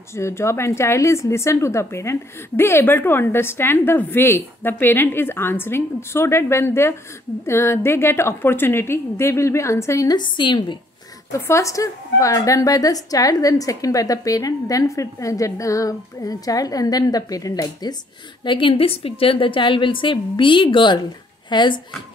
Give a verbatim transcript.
job and child is listen to the parent, they able to understand the way the parent is answering, so that when they uh, they get opportunity, they will be answering in the same way. So first uh, done by the child, then second by the parent, then uh, uh, child, and then the parent, like this. Like in this picture, the child will say, "Bee girl has